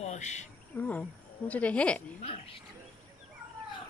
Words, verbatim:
Gosh. Oh, what did it hit? Smashed.